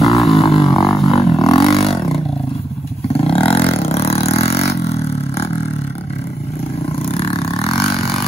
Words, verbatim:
(no speech)